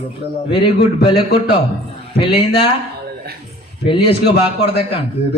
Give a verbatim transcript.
Very good. భలే కొట్టావు. పెళ్ళి అయిందా? పెళ్లి చేసుకో బాగా కొడదక్కండి.